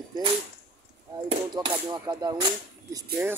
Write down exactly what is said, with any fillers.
Tem, aí dou um trocadinho a cada um, dispensa.